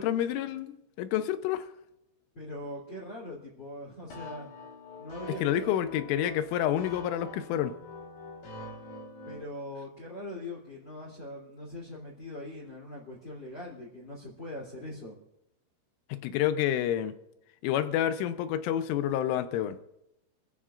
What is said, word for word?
transmitir el, el concierto, ¿no? Pero qué raro, tipo, o sea... No habría... Es que lo dijo porque quería que fuera único para los que fueron. Pero qué raro, digo, que no, haya, no se haya metido ahí en alguna cuestión legal de que no se puede hacer eso. Es que creo que... Igual debe haber sido un poco show, seguro lo habló antes, bueno.